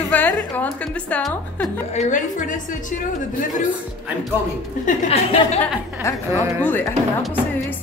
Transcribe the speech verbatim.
Super, want kunt bestellen. Are you ready for this, uh, Chiro? The delivery? I'm coming. Echt wel cool, echt een appels geweest.